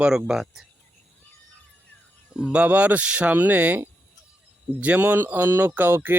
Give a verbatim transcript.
মোবারকবাদ। বাবার সামনে যেমন অন্য কাউকে